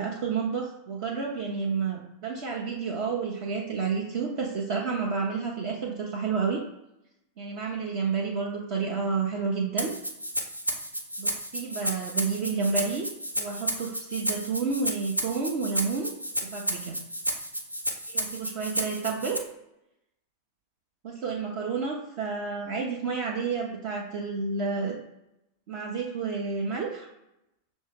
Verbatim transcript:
ادخل المطبخ واجرب يعني لما بمشي على الفيديو اه والحاجات اللي على اليوتيوب، بس الصراحة ما بعملها في الاخر بتطلع حلوة قوي. يعني بعمل الجمبري برضو بطريقة حلوة جدا. بصي بجيب الجمبري واحطه في زيت زيتون وثوم وليمون وبابريكا واسيبه شوية كده يتبل، واسلق المكرونة فعادي في مية عادية بتاعة مع زيت وملح،